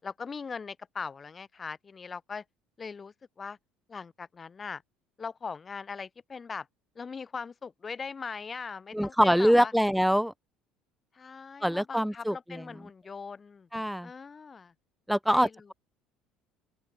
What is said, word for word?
เราก็มีเงินในกระเป๋าแล้วไงคะทีนี้เราก็เลยรู้สึกว่าหลังจากนั้นน่ะเราของานอะไรที่เป็นแบบเรามีความสุขด้วยได้ไหมอะไม่ต้องเป็นแบขอเลืบว่าอกแล้วใช่ขอเลือกความมาบังคับเราเป็นเหสุขแล้วมือนหุ่นยนต์ค่ะอาเราก็ใช่ออกจากเลย